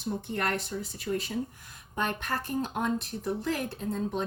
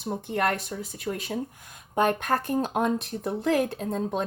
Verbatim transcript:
smoky eye sort of situation by packing onto the lid and then blending